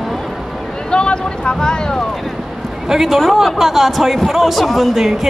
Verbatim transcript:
은성아 소리 작아요. 여기 놀러 왔다가 저희 보러 오신 분들